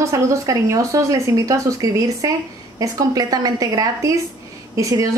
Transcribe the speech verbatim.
Saludos cariñosos, les invito a suscribirse, es completamente gratis y si Dios